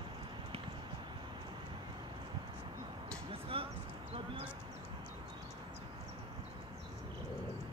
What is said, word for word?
Jessica, va bien.